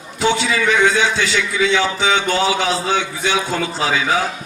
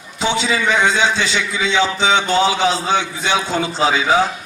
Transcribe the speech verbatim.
TOKİ'nin ve özel teşekkülün yaptığı doğalgazlı güzel konutlarıyla